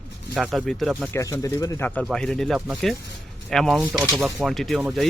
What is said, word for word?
ঢাকার ভিতরে আপনার ক্যাশ অন ডেলিভারি, ঢাকার বাইরে নিলে আপনাকে অ্যামাউন্ট অথবা কোয়ান্টিটি অনুযায়ী